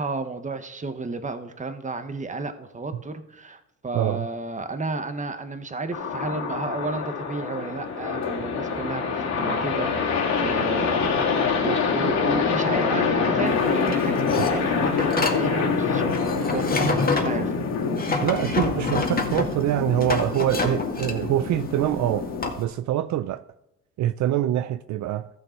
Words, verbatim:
اه موضوع الشغل اللي بقى والكلام ده عامل لي قلق وتوتر. اه. فانا انا انا مش عارف هل الم- اولا ده طبيعي ولا لا، ولا الناس كلها المفروض تبقى كده. و- ومش عارف، خايف اقول الحاجة اللي جوايا ولا اللي هو ايه، مفيش توتر، مش عارف. لا اكيد مش محتاج توتر، يعني هو هو هو فيه اهتمام اه، بس توتر لا. اهتمام من ناحية ايه بقى؟